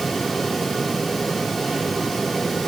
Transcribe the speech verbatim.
(no speech)